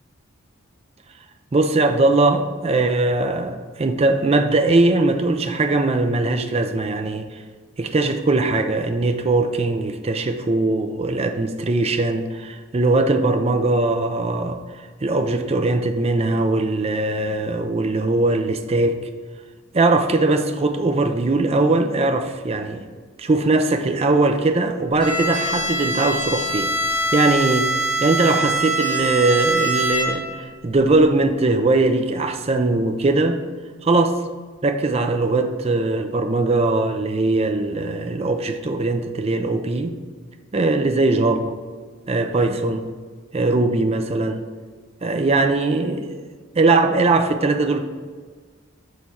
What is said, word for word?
بص يا عبد الله، آه، انت مبدئيا ما تقولش حاجه ما- ملهاش لازمه يعني. اكتشف كل حاجه، النيتوركينج اكتشفوا، الادمنستريشن، لغات البرمجه، الاوبجكت اورينتد منها وال واللي هو الستاك. اعرف كده بس، خد اوفر فيو الاول، اعرف يعني، شوف نفسك الاول كده وبعد كده حدد انت عاوز تروح فين. يعني يعني انت لو حسيت الديفلوبمنت هواية ليك احسن وكده، خلاص ركز على لغات البرمجة اللي هي الاوبجكت اورينتد، اللي هي الاو بي، اللي زي جافا، بايثون، روبي مثلا. آه، يعني العب العب في الثلاثة دول.